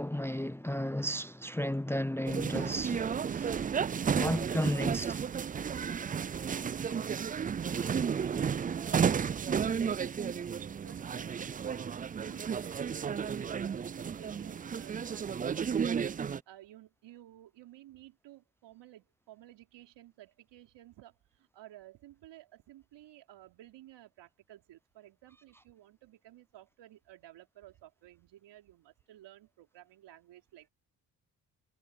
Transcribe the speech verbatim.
My uh, s- strength and interest. What come next? uh, you you you may need to formal ed- formal education certifications uh, or uh, simply uh, simply uh, building a practical skills. For example, if you want to become a software uh, developer or software engineer, you must learn programming language like